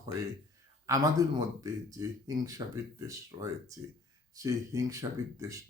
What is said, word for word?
হয়ে আমাদের মধ্যে যে হিংসা বিদ্বেষ রয়েছে সেই হিংসা বিদ্বেষ